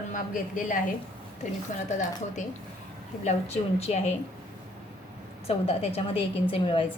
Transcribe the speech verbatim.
माप घेतलेलं आहे तर मी तुम्हाला आता दाखवते. ही ब्लाऊजची उंची आहे चौदा, त्याच्यामध्ये एक इंच मिळवायचं.